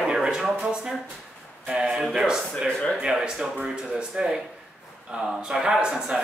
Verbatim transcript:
the original Pilsner, and they're, they're, yeah, they still brew to this day. Um, so I've had it since then.